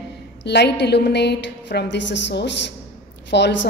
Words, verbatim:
Light illuminate from this source falls